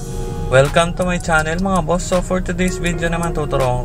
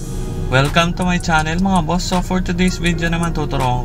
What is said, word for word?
Welcome to my channel mga boss. So for today's video naman tuturuan